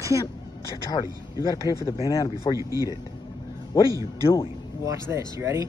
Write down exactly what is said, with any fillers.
Can't, Charlie, you gotta pay for the banana before you eat it. What are you doing? Watch this, you ready?